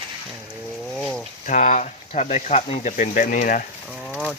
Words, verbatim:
โอ้ถ้าถ้าได้ครับนี่จะเป็นแบบนี้นะอ๋อ